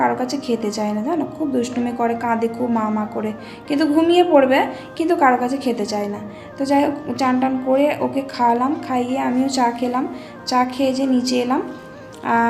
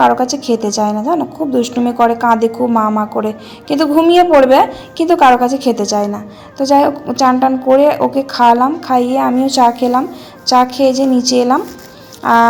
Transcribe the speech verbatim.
কারো কাছে খেতে চায় না, জানো, খুব দুষ্টুমি করে, কাঁদে খুব মা মা করে, কিন্তু ঘুমিয়ে পড়বে, কিন্তু কারো কাছে খেতে চায় না। তো যাই হোক চান টান করে ওকে খাওয়ালাম, খাইয়ে আমিও চা খেলাম। চা খেয়ে যে নিচে এলাম,